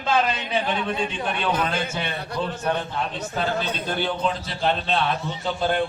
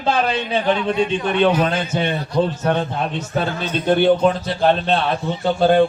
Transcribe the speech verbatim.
ઘણી બધી દીકરીઓ ભણે છે, ખૂબ સરસ. આ વિસ્તારની દીકરીઓ પણ છે. કાલ મેં હાથ ઊંચો કરાયો